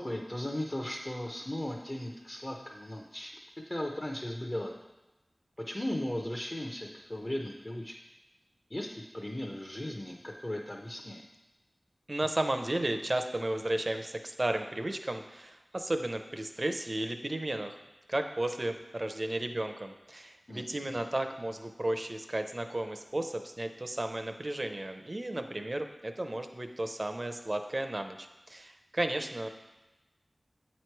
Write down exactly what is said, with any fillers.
то заметил, что снова тянет к сладкому на ночь. Хотя вот раньше избегал. Почему мы возвращаемся к вредным привычкам? Есть ли пример из жизни, который это объясняет? На самом деле, часто мы возвращаемся к старым привычкам, особенно при стрессе или переменах, как после рождения ребенка. Ведь Мгм. именно так мозгу проще искать знакомый способ снять то самое напряжение. И, например, это может быть то самое сладкое на ночь. Конечно,